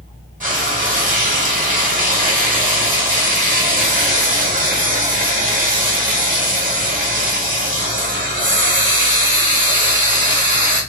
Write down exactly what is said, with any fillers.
(no speech)